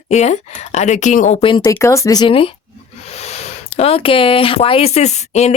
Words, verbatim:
Ya, ada King of Pentacles di sini. Oke, okay. Pisces ini